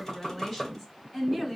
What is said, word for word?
relations, and merely